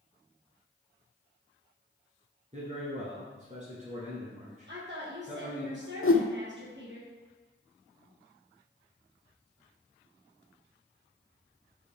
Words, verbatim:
Did very well, especially toward end of March. I thought you so, said I mean, you were certain, Pastor Peter.